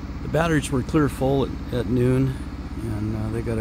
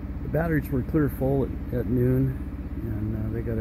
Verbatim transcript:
The batteries were clear full at, at noon, and uh, they got